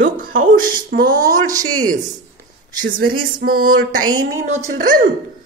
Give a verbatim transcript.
Look how small she is. She is very small, tiny, no children?